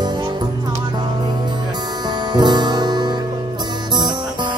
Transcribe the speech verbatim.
(no speech)